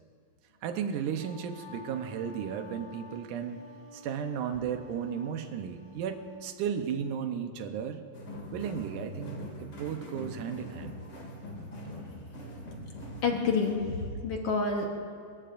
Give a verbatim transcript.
I think relationships become healthier when people can stand on their own emotionally, yet still lean on each other willingly. I think it both goes hand in hand. Agree, because